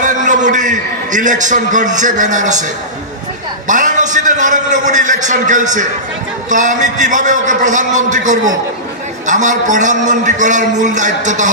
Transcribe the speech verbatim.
Narendra Modi election করছে বেনারসে, বারাণসীতে Narendra Modi election খেলছে, তো আমি কিভাবে ওকে প্রধানমন্ত্রী করব? আমার প্রধানমন্ত্রী করার মূল দায়িত্বটা